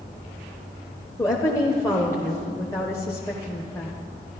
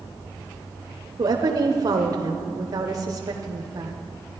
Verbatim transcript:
So Eponine followed him without her suspecting the fact.